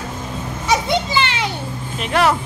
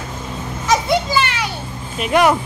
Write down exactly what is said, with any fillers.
Exit line. Okay, go.